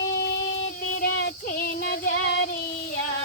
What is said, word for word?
तिरछी नजरिया